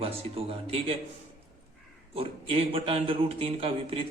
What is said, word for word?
परिभाषित होगा, ठीक है। और एक बटा अंडर रूट तीन का विपरीत